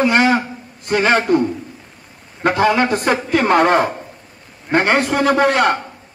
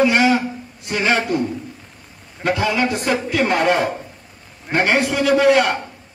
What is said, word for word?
စင်တဲ့သူနှစ်ထောင်နဲ့တစ်ဆက်တစ်မှာတော့နိုင်ငံဆွေးနွေးပွဲရ